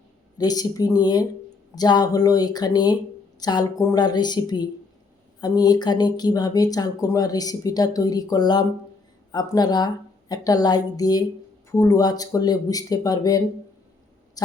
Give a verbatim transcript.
Recipe নিয়ে, যা হলো এখানে চাল কুমড়ার রেসিপি। আমি এখানে কিভাবে চাল কুমড়ার রেসিপিটা তৈরি করলাম আপনারা একটা লাইক দিয়ে ফুল ওয়াচ করলে বুঝতে পারবেন।